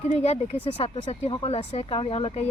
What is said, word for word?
কিন্তু ইয়াত দেখিছোঁ ছাত্ৰ ছাত্ৰীসকল আছে কাৰণ এওঁলোকে